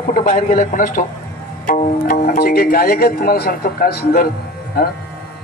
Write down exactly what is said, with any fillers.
कुठं बाहेर गेलाय कोणाच ठाऊक. आमचे काही गायक आहेत, तुम्हाला सांगतो काय सुंदर. हा